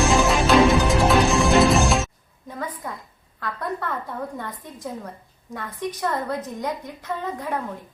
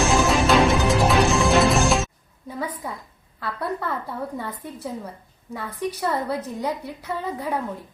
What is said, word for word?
नमस्कार, आपण पाहत आहोत नाशिक जनमत, नाशिक शहर व जिल्ह्यातील ठळक घडामोडी।